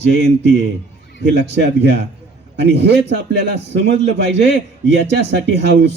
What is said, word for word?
जयंती आहे हे लक्षात घ्या आणि हेच आपल्याला समजलं पाहिजे. याच्यासाठी हा